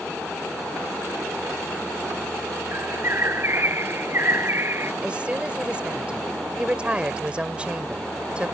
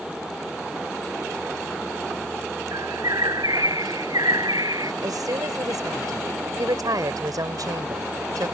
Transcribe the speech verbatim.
As soon as he was empty, he retired to his own chamber, took